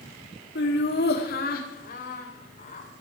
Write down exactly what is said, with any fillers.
(no speech)